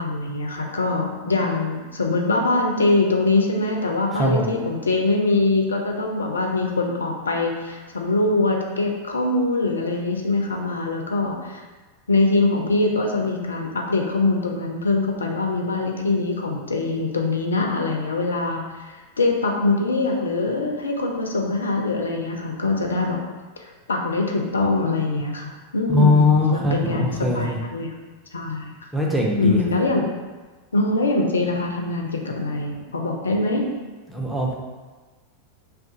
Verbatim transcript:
อย่างเงี้ยค่ะก็อย่างสมมุติว่าบ้านเจอยู่ตรงนี้ใช่ไหมแต่ว่าบ้านเลขครับผมที่ของเจไม่มีก็จะต้องแบบว่ามีคนออกไปสำรวจเก็บข้อมูลหรืออะไรอย่างนี้ใช่ไหมคะมาแล้วก็ในทีมของพี่ก็จะมีการอัปเดตข้อมูลตรงนั้นเพิ่มเข้าไปว่ามีบ้านเลขที่นี้ของเจอยู่ตรงนี้นะอะไรเงี้ยเวลาเจปักหมุดเรียกหรือให้คนมาส่งอาหารหรืออะไรเงี้ยค่ะก็จะได้แบบปักได้ถูกต้องอะไรอย่างเงี้ยค่ะอือ๋อมจะครับเป็นอ๋อแบบสไตล์เคยเคยนั้นเลยค่ะใช่ค่ะว่าเจ๋งอืมดีครับ แล้วอย่าง อ๋อแล้วอย่างจีนะคะทำงานเกี่ยวกับอะไรพอบอกได้ไหมเอาเอา